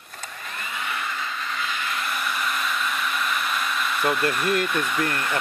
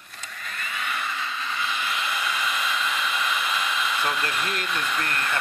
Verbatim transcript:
So the heat is being